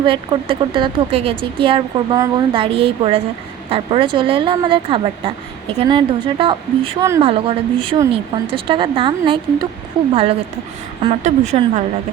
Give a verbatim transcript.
Wait করতে করতে তো থকে গেছি, কী আর করবো, আমার বন্ধু দাঁড়িয়েই পড়েছে। তারপরে চলে এলো আমাদের খাবারটা। এখানে ধোসাটা ভীষণ ভালো করে, ভীষণই, পঞ্চাশ টাকা দাম নেয় কিন্তু খুব ভালো খেতে, আমার তো ভীষণ ভালো লাগে।